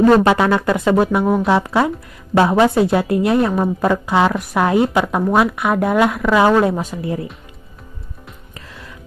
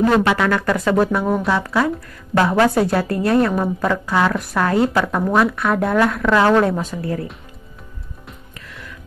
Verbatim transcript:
Empat anak tersebut mengungkapkan bahwa sejatinya yang memperkarsai pertemuan adalah Raul Lemos sendiri.